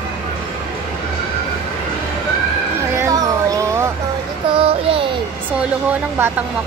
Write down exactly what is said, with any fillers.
Ayan ho. Solo ho ng Batang Makulit.